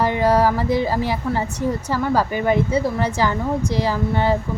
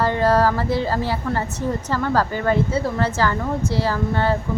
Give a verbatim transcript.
আর আমাদের আমি এখন আছি হচ্ছে আমার বাপের বাড়িতে। তোমরা জানো যে আমরা